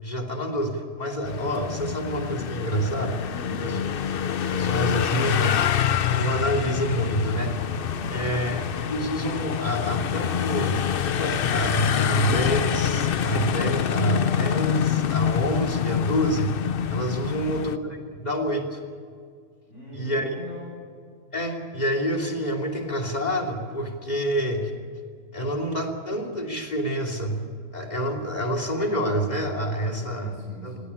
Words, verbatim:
Já tá na doze. Mas, ó, você sabe uma coisa que é engraçada? Não analisa muito, né? É, eles usam até a onze e a doze, elas usam um motor da oito. E aí, é, e aí, assim, é muito engraçado porque ela não dá tanta diferença. Ela, elas são melhores, né? A- Essa.